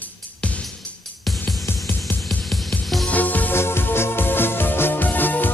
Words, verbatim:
(no speech)